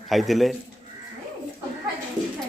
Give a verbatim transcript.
खाइले